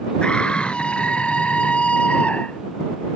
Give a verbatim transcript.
(no speech)